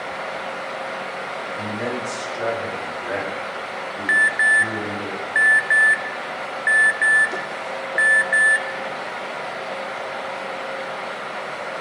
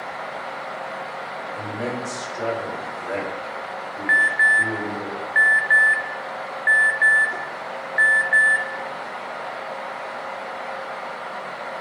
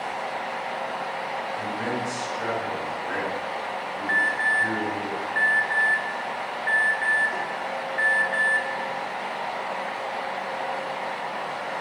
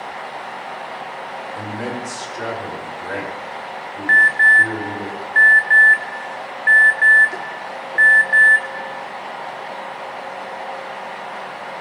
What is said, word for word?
immense struggle, right?